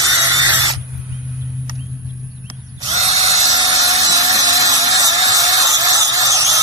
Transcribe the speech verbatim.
(no speech)